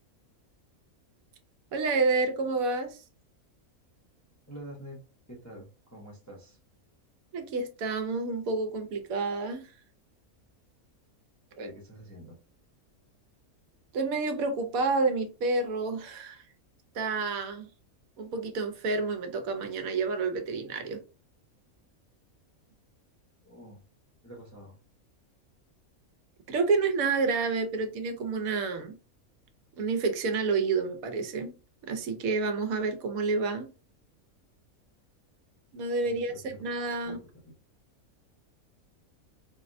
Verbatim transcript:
Hola Eder, ¿cómo vas? Hola Dafne, ¿qué tal? ¿Cómo estás? Aquí estamos, un poco complicada. ¿Qué, qué estás haciendo? Estoy medio preocupada de mi perro. Está un poquito enfermo y me toca mañana llevarlo al veterinario. Oh, ¿qué te ha pasado? Creo que no es nada grave, pero tiene como una, una infección al oído, me parece. Así que vamos a ver cómo le va. No Mm, debería ser Pero, nada. ¿cómo que?